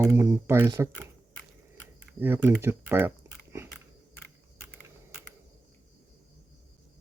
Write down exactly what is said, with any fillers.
เอาหมุนไปสัก เอฟ หนึ่งจุดแปด